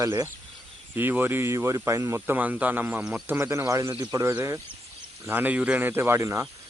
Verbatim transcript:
ఈ వరి ఈ వరి పైన మొత్తం అంతా నమ్మ మొత్తం అయితే వాడినట్టు ఇప్పటికైతే నానే యూరియా అయితే వాడినా